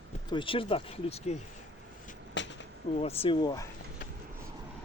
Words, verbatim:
той чердак людський. Ось його.